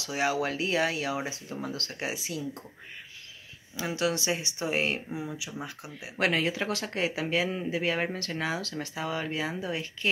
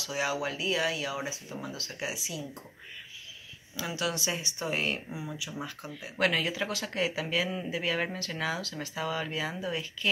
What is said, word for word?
de agua al día y ahora estoy tomando cerca de cinco. Entonces estoy mucho más contenta. Bueno, y otra cosa que también debía haber mencionado, se me estaba olvidando, es que